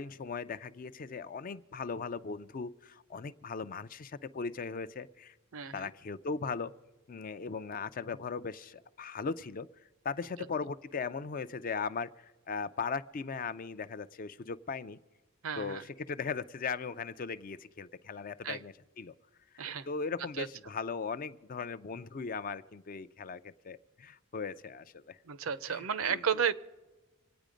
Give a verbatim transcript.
সময়ে দেখা গিয়েছে যে অনেক ভালো, ভালো বন্ধু, অনেক ভালো মানুষের সাথে পরিচয় হয়েছে। হ্যাঁ, তারা হ্যাঁ। খেলতেও ভালো উম এবং আচার-ব্যবহারও বেশ ভালো ছিল। তাদের সাথে আচ্ছা, আচ্ছা। পরবর্তীতে এমন হয়েছে যে আমার আ পাড়ার টিমে আমি দেখা যাচ্ছে সুযোগ পাইনি। তো হ্যাঁ, হ্যাঁ। সেক্ষেত্রে দেখা যাচ্ছে যে আমি ওখানে চলে গিয়েছি খেলতে। খেলার এতটাই হ্যাঁ, নেশা ছিল। হ্যাঁ। তো এরকম আচ্ছা, বেশ আচ্ছা। ভালো অনেক ধরনের বন্ধুই আমার কিন্তু এই খেলার ক্ষেত্রে হয়েছে আসলে। আচ্ছা, আচ্ছা। মানে জি, এক জি। কথায়